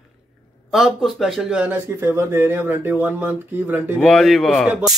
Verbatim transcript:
आपको स्पेशल जो है ना इसकी फेवर दे रहे हैं, वारंटी वन मंथ की वारंटी। वाह जी वाह।